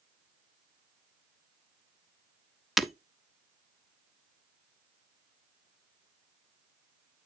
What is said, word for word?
(no speech)